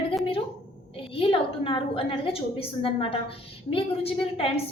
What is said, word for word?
మీరు హీల్ అవుతున్నారు అన్నట్టుగా చూపిస్తుంది అనమాట. మీ గురించి మీరు టైం